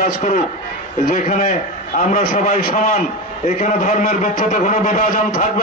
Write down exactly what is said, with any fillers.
কাজ করুক, যেখানে আমরা সবাই সমান, এখানে ধর্মের ভিত্তিতে কোনো বিভাজন থাকবে